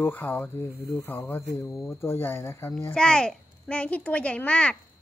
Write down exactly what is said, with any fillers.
ดูเขาสิดูเขาก็สิโอ้ตัวใหญ่นะครับเนี่ยใช่แมงที่ตัวใหญ่มาก